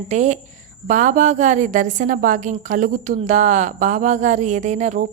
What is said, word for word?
అంటే బాబాగారి దర్శన భాగ్యం కలుగుతుందా, బాబాగారు ఏదైనా రూప